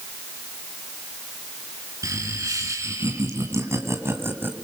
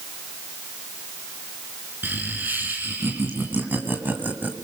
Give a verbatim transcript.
(no speech)